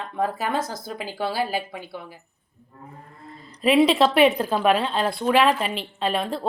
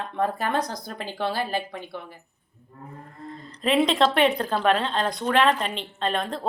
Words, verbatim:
மறக்காமல் சப்ஸ்கிரைப் பண்ணிக்கோங்க, லைக் பண்ணிக்கோங்க. ரெண்டு கப்பு எடுத்துருக்கேன் பாருங்கள். அதில் சூடான தண்ணி, அதில் வந்து